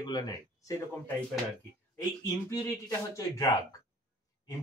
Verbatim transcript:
এগুলো নেয়, সেরকম টাইপের আর কি। এই ইমপিউরিটিটা হচ্ছে ওই ড্রাগ।